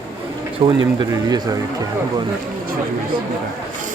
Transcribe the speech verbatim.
좋은 님들을 위해서 이렇게 한번 지어주고 있습니다.